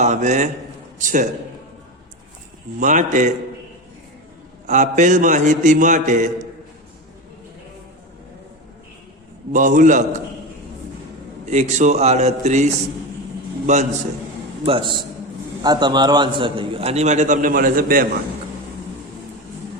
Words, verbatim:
આવે છે. માટે આપેલ માહિતી માટે બહુલક એકસો આડત્રીસ બનશે. બસ આ તમારો આન્સર થઈ ગયો. આની માટે તમને મળે છે બે માર્ક.